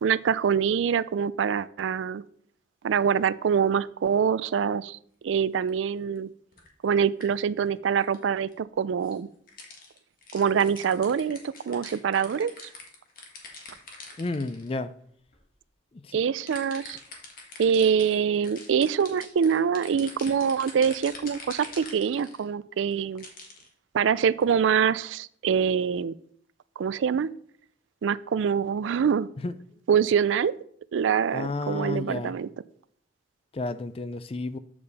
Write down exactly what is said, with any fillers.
una cajonera como para, para guardar como más cosas. Eh, también como en el closet donde está la ropa de estos como, como organizadores, estos como separadores. Mm, ya. Esas, eh, eso más que nada, y como te decía, como cosas pequeñas, como que para hacer como más, eh, ¿cómo se llama? Más como funcional la, como el Ah, ya. departamento. Ya te entiendo, sí.